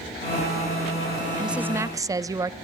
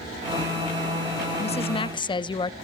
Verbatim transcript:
Missus Max says you are